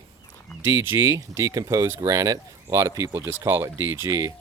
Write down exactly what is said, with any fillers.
D G, decomposed granite. A lot of people just call it D G.